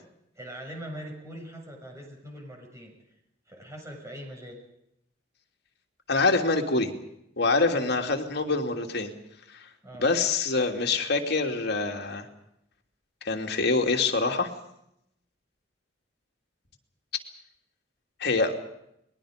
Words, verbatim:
العالمة ماري كوري حصلت على جائزة نوبل مرتين، ف- حصلت في أي مجال؟ انا عارف ماري كوري، وعارف انها خدت نوبل مرتين، اه. بس مش فاكر آه، كان في ايه وايه الصراحة. هي